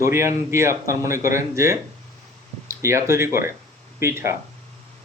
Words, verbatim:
Dorian দিয়ে আপনার মনে করেন যে ইয়া তৈরি করে পিঠা